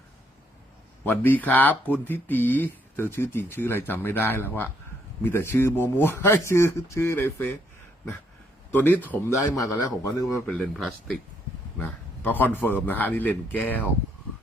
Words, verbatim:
สวัสดีครับคุณทิติเธอชื่อจริงชื่ออะไรจำไม่ได้แล้วว่ามีแต่ชื่อมัวๆชื่อชื่อในเฟซนะตัวนี้ผมได้มาตอนแรกผมก็นึกว่าเป็นเลนส์พลาสติกนะก็คอนเฟิร์มนะฮะนี่เลนส์แก้ว